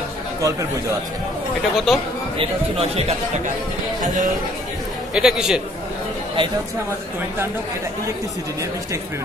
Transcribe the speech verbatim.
গল্পের বই দেওয়া আছে। এটা কত? এটা হচ্ছে নয়শো একাত্তর টাকা। হ্যালো, এটা কিসের? এটা হচ্ছে আমাদের তৈরি তাণ্ডব, এটা ইলেকট্রিসিটি নিয়ে বিশটা এক্সপেরিমেন্ট।